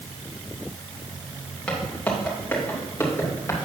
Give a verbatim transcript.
(no speech)